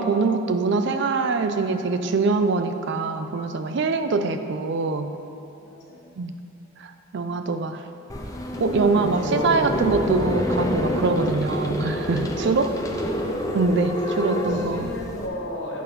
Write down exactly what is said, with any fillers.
보는 것도 문화생활 중에 되게 중요한 거니까 보면서 막 힐링도 되고 음, 영화도 막 어, 영화 막 시사회 같은 것도 가고 막 그러거든요. 주로? 음, 네, 주로.